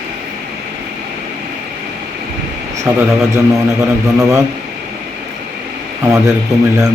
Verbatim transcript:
সাথে থাকার জন্য অনেক অনেক ধন্যবাদ। আমাদের কুমিল্লা